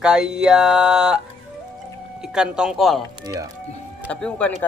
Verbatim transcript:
kayak ikan tongkol. Iya. Tapi bukan ikan